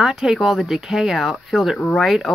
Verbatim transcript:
Not take all the decay out, filled it right over